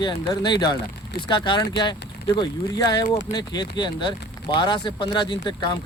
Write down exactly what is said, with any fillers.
के अंदर नहीं डालना। इसका कारण क्या है? देखो यूरिया है वो अपने खेत के अंदर बारह से पंद्रह दिन तक काम